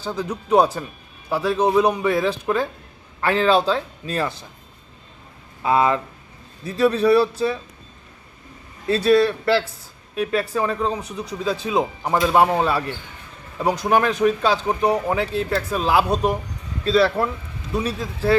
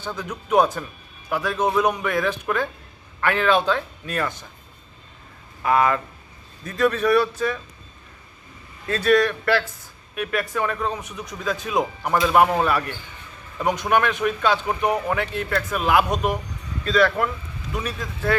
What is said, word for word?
সাথে যুক্ত আছেন তাদেরকে অবিলম্বে অ্যারেস্ট করে আইনের আওতায় নিয়ে আসা। আর দ্বিতীয় বিষয় হচ্ছে এই যে প্যাক্স, এই প্যাক্সে অনেক রকম সুযোগ সুবিধা ছিল আমাদের বাম আমলে আগে, এবং সুনামের সহিত কাজ করতো, অনেক এই প্যাক্সের লাভ হতো, কিন্তু এখন দুর্নীতিতে